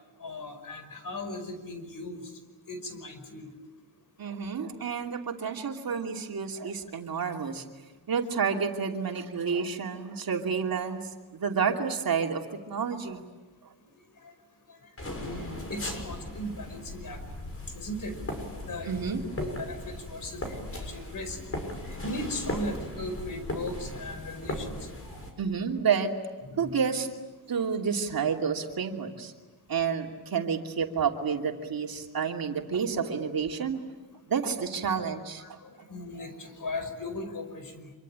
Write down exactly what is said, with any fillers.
uh, and how is it being used, it's a minefield. Mm-hmm. And the potential for misuse is enormous. You know, targeted manipulation, surveillance, the darker side of technology. It's a constant balancing act, isn't it? The economic benefits versus the potential risk. We need strong ethical frameworks and regulations. Mm-hmm. But who gets to decide those frameworks? And can they keep up with the pace, I mean, the pace of innovation? That's the challenge. Mm, It requires global cooperation.